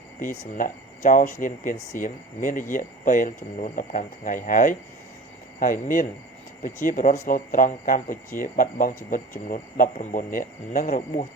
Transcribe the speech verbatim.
ពីសំណាក់ចោលឈ្លានពានសៀមមានរយៈពេលចំនួនដប់ប្រាំថ្ងៃហើយហើយមានប្រជាពលរដ្ឋស្លូតត្រង់កម្ពុជាបាត់បង់ជីវិតចំនួនដប់ប្រាំបួននាក់និងរបួស